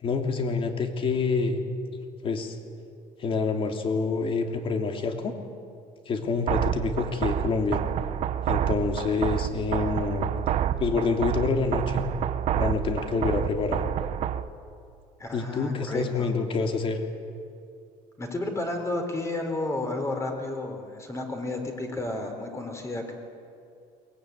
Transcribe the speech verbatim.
No, pues imagínate que, pues, en el almuerzo eh, preparé un ajiaco, que es como un plato típico aquí de Colombia. Entonces, em, pues guardé un poquito para la noche, para no tener que volver a preparar. ¿Y tú Ah, qué estás correcto. comiendo? ¿Qué vas a hacer? Me estoy preparando aquí algo, algo rápido. Es una comida típica muy conocida